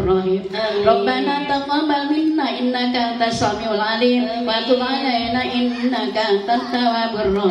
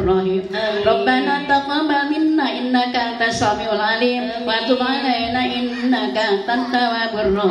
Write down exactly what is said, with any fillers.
ربنا تقبل منا إنك أنت السميع العليم وتب علينا إنك أنت التواب الرحيم.